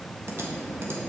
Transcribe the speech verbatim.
(no speech)